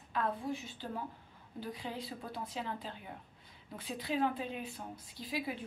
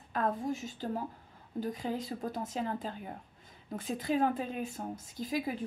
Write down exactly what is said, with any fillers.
à vous justement de créer ce potentiel intérieur. Donc c'est très intéressant, ce qui fait que du